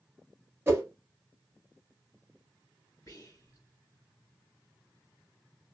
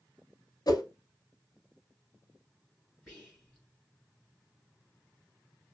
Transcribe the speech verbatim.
B.